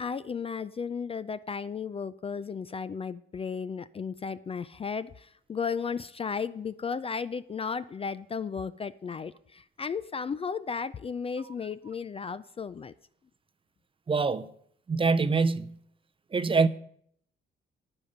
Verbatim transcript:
I imagined the tiny workers inside my brain, inside my head, going on strike because I did not let them work at night. And somehow that image made me laugh so much. Wow, that imagine. It's ac-